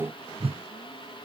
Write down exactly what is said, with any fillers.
(no speech)